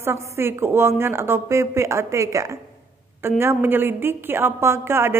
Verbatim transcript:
Saksi Keuangan atau P P A T K tengah menyelidiki apakah ada